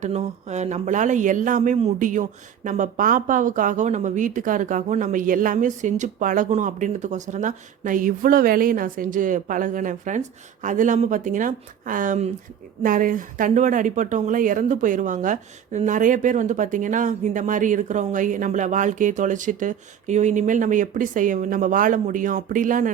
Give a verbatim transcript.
நம்மளால் எல்லாமே முடியும், நம்ம பாப்பாவுக்காகவும் நம்ம வீட்டுக்காருக்காகவும் நம்ம எல்லாமே செஞ்சு பழகணும் அப்படின்றதுக்கோசரம் தான் நான் இவ்வளோ வேலையை நான் செஞ்சு பழகினேன் ஃப்ரெண்ட்ஸ். அது இல்லாமல் பார்த்திங்கன்னா நிறைய தண்டுவடை அடிப்பட்டவங்களாம் இறந்து போயிடுவாங்க. நிறைய பேர் வந்து பார்த்திங்கன்னா இந்த மாதிரி இருக்கிறவங்க நம்மளை வாழ்க்கையை தொலைச்சிட்டு ஐயோ இனிமேல் நம்ம எப்படி செய்ய நம்ம வாழ முடியும் அப்படிலாம்